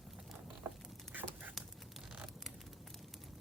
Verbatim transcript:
(no speech)